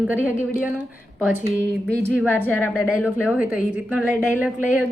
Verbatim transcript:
કરી શકીએ વિડીયોનું. પછી બીજી વાર જ્યારે આપણે ડાયલોગ લેવો હોય તો એ રીતનો ડાયલોગ લઈ